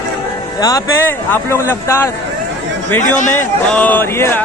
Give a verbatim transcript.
यहाँ पे आप लोग लगता वीडियो में, और ये